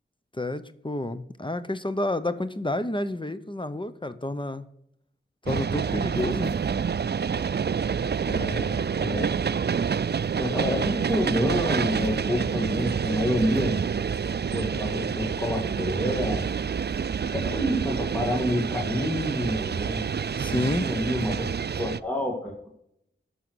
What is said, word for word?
Até, tipo, a questão da, da quantidade, né, de veículos na rua, cara, torna, torna tão perigoso. Acaba incomodando um pouco também, assim, a maioria dos carros de colateral, tenta parar no meio do caminho, né? Sim. Ali uma coisa funcional,